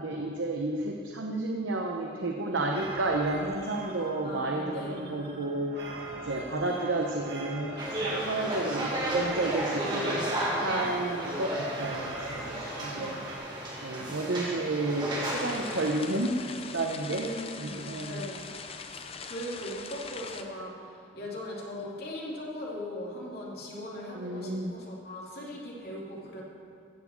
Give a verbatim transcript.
이제 이십, 삼십 년이 되고 나니까 이런 현상도 많이 되는 거고 이제 받아들여지는 사람들이 걱정적이지 뭐든지 시간이 걸린다는 게 그리고 이것도 제가 예전에 저도 게임 쪽으로 한번 지원을 해보고 싶어서 막 쓰리디 배우고 그랬